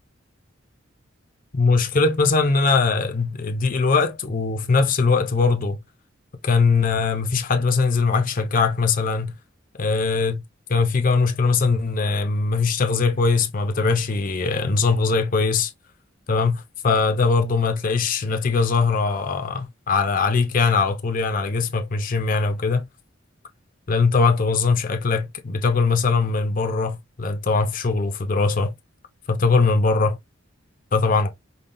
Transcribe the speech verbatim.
مشكلة مثلا ان انا ضيق الوقت، وفي نفس الوقت برضه كان آه، مفيش حد مثلا ينزل معاك يشجعك مثلا. آه، كان في كمان مشكلة مثلا، آه، مفيش تغذية كويس، ما بتابعش آه، نظام غذائي كويس. تمام، فده برضه ما تلاقيش نتيجة ظاهرة على عليك يعني على طول، يعني على جسمك، مش جيم يعني وكده. لأن طبعا متنظمش أكلك، بتاكل مثلا من بره، لأن طبعا في شغل وفي دراسة، فبتاكل من بره. ده طبعا